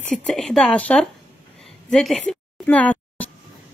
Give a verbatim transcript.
ستة إحدى عشر زائد الحساب اثنا عشر